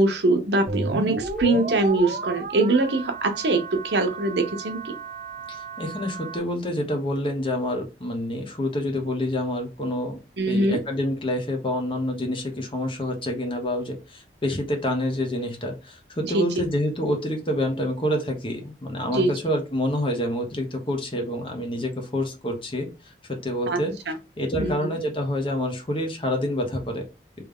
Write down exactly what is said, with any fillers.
ওষুধ বা আপনি অনেক স্ক্রিন টাইম ইউজ করেন, এগুলা কি হ আছে? একটু খেয়াল করে দেখেছেন কি? এখানে সত্যি বলতে যেটা বললেন যে আমার মানে শুরুতে যদি বলি যে আমার কোনো হু, এই হু। একাডেমিক লাইফে বা অন্যান্য জিনিসে কি সমস্যা হচ্ছে কিনা বা ওই যে পেশিতে টানের যে জিনিসটা, সত্যি জি, জি, বলতে জি। যেহেতু অতিরিক্ত ব্যায়ামটা আমি করে থাকি, মানে আমার জি, জি। কাছেও আরকি মনে হয় যে আমি অতিরিক্ত করছি এবং আমি নিজেকে ফোর্স করছি সত্যি বলতে। আচ্ছা। এটার হুম, হুম। কারণে যেটা হয় যে আমার শরীর সারাদিন ব্যথা করে।